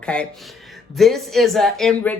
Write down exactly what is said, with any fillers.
Okay. This is an in